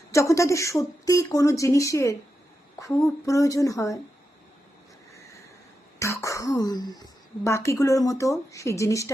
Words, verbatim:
যখন তাদের সত্যিই কোনো জিনিসের খুব প্রয়োজন হয়, তখন বাকিগুলোর মতো সেই জিনিসটা